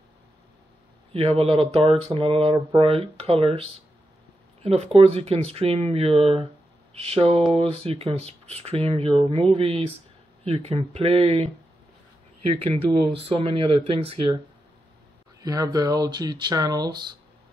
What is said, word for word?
You have a lot of darks and a lot of bright colors. And of course you can stream your shows, you can stream your movies, you can play, you can do so many other things here. You have the L G channels,